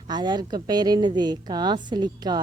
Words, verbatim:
அதற்கு பேர் என்னது? காசலிக்காய்.